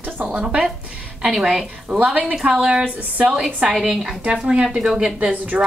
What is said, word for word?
just a little bit. Anyway, loving the colors, so exciting. I definitely have to go get this dry.